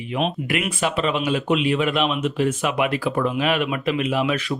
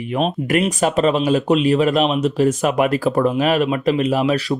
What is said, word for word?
Drinks சாப்பிட்றவங்களுக்கும் liver தான் வந்து பெருசாக பாதிக்கப்படுவாங்க. அது மட்டும் இல்லாமல் சுகர்